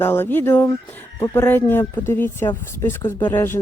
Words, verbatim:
додала відео попереднє, подивіться в списку збережень.